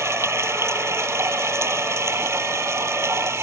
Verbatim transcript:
(no speech)